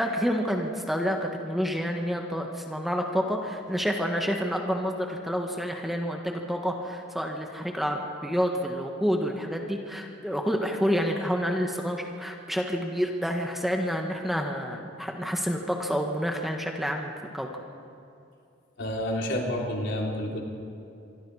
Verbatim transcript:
كتير ممكن تستغلها كتكنولوجيا، يعني ان هي ت- تصنع لك طاقه. انا شايف انا شايف ان اكبر مصدر للتلوث يعني حاليا هو انتاج الطاقه، سواء لتحريك العربيات في الوقود والحاجات دي، الوقود الاحفوري. يعني نحاول نقلل استخدامه بش- بشكل كبير، ده هيساعدنا ان احنا نحسن الطقس او المناخ يعني بشكل عام في الكوكب. آه، انا شايف برضو ان هي ممكن يكون